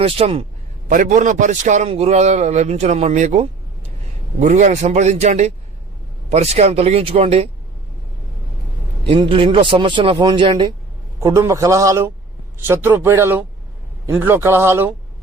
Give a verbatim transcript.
ఇష్టం పరిపూర్ణ పరిష్కారం గురుగారు లభించడం మీకు గురుగారిని సంప్రదించండి, పరిష్కారం తొలగించుకోండి. ఇంట్లో ఇంట్లో సమస్యలను ఫోన్ చేయండి. కుటుంబ కలహాలు, శత్రు పీడలు, ఇంట్లో కలహాలు,